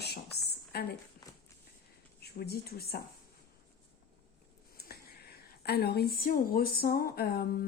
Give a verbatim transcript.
chance. Allez, je vous dis tout ça. Alors ici, on ressent... Euh,